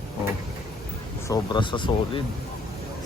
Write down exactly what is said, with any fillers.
Oh, sobra sa solid.